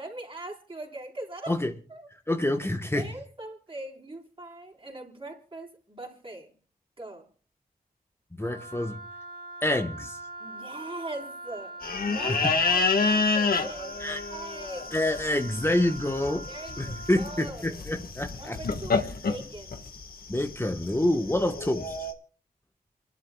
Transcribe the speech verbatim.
Let me ask you again, because I don't. Okay, okay, okay, okay. Name something you find in a breakfast buffet. Go. Breakfast eggs. Yes. Eggs. There you go. There you go. Bacon. Bacon. Ooh, what of toast?